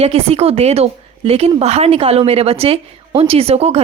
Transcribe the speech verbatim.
या किसी को दे दो, लेकिन बाहर निकालो मेरे बच्चे उन चीज़ों को घर